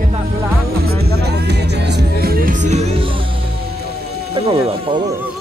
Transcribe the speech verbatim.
Eccolo là, Paolo.